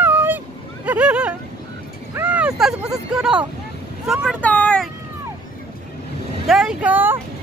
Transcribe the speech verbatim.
Hi! Ah, estás po sa skuro. Super dark. There you go.